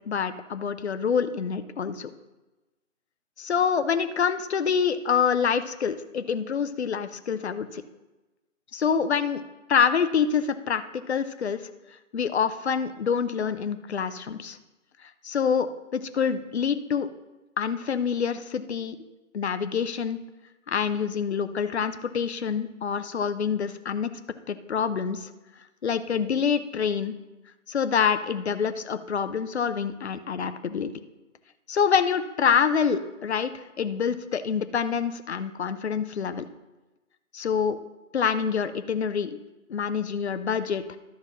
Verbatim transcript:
but about your role in it also. So, when it comes to the uh, life skills, it improves the life skills, I would say. So, when travel teaches us practical skills, we often don't learn in classrooms. So, which could lead to unfamiliar city navigation and using local transportation or solving this unexpected problems like a delayed train so that it develops a problem solving and adaptability. So, when you travel, right, it builds the independence and confidence level. So, planning your itinerary, managing your budget,